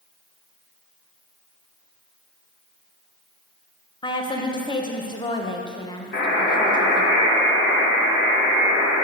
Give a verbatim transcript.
I have something to say to Mister Roylake, you know.